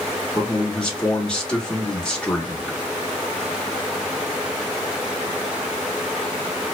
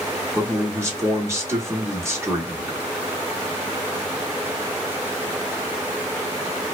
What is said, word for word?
Suddenly his form stiffened and straightened.